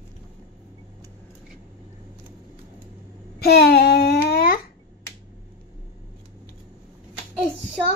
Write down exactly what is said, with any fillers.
pear. It's so